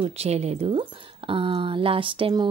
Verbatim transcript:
Shoot చేయలేదు. Last time